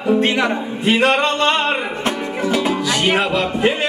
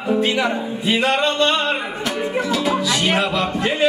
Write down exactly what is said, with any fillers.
Dinara. Dinaralar. Yine bak.